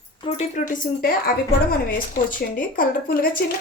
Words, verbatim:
Frutti fruttis ఉంటే అవి కూడా మనం వేసుకోవచ్చు అండి. కలర్ఫుల్గా చిన్న